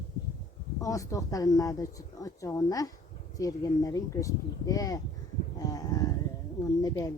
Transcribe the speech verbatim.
Ons to'xtalmadi o'chog'ini, tergenlerin köşküde, onun ne belli.